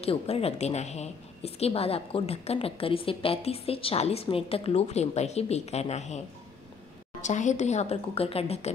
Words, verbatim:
के ऊपर रख देना है। इसके बाद आपको ढक्कन रखकर इसे पैंतीस से चालीस मिनट तक लो फ्लेम पर ही बेक करना है। चाहे तो यहाँ पर कुकर का ढक्कन